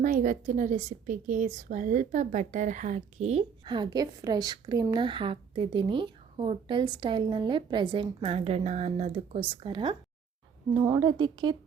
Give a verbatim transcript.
ಇವತ್ತಿನ ರೆಸಿಪಿಗೆ ಸ್ವಲ್ಪ ಬಟರ್ ಹಾಕಿ ಹಾಗೆ ಫ್ರೆಶ್ ಕ್ರೀಮ್ನ ಹಾಕ್ತಿದ್ದೀನಿ. ಹೋಟೆಲ್ ಸ್ಟೈಲ್ನಲ್ಲೇ ಪ್ರೆಸೆಂಟ್ ಮಾಡೋಣ ಅನ್ನೋದಕ್ಕೋಸ್ಕರ. ನೋಡೋದಕ್ಕೆ